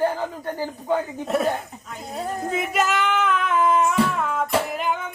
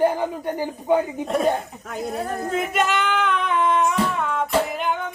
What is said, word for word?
ఉంటే నిలుపుకోండి బిడ్డ